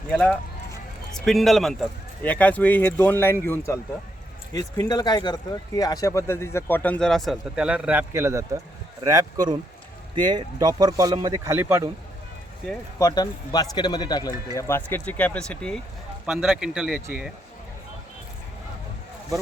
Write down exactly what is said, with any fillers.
याला स्पिंडल म्हणतात। एकाच वेळी हे दोन लाईन घेऊन चालतं। हे स्पिंडल काय करतं की अशा पद्धतीचं कॉटन जर असेल तर त्याला रॅप केलं जातं। रॅप करून ते डॉपर कॉलममध्ये खाली पाडून ते कॉटन बास्केटमध्ये टाकलं जातं। या बास्केटची कॅपॅसिटी पंधरा क्विंटल याची आहे।